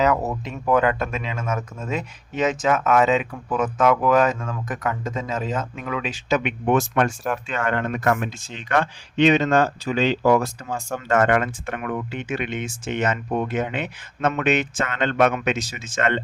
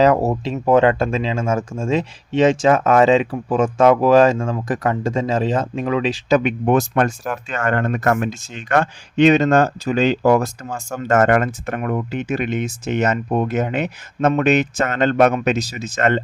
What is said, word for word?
Voting പോരാട്ടം തന്നെയാണ് നടക്കുന്നത്. ഈ ആഴ്ച ആരായിരിക്കും പുറത്താകുക എന്ന് നമുക്ക് കണ്ടു തന്നെ അറിയാം. നിങ്ങളുടെ ഇഷ്ട ബിഗ് ബോസ് മത്സരാർത്ഥി ആരാണെന്ന് കമൻറ്റ് ചെയ്യുക. ഈ വരുന്ന ജൂലൈ ഓഗസ്റ്റ് മാസം ധാരാളം ചിത്രങ്ങൾ ഒ ടി ടി റിലീസ് ചെയ്യാൻ പോവുകയാണ്. നമ്മുടെ ചാനൽ ഭാഗം പരിശോധിച്ചാൽ